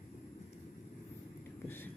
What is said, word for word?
Tapos